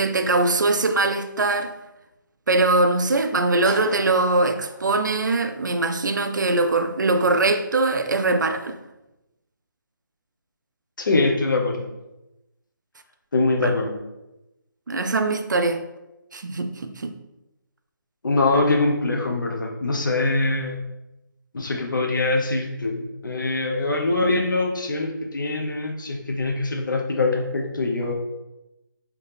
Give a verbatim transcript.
te causó ese malestar, pero no sé, cuando el otro te lo expone, me imagino que lo, lo correcto es reparar. Sí, estoy de acuerdo. Estoy muy de acuerdo. Esa es mi historia. No, qué complejo, en verdad. No sé, no sé qué podría decirte. Eh, evalúa bien las opciones que tienes, si es que tienes que ser drástica al respecto, y yo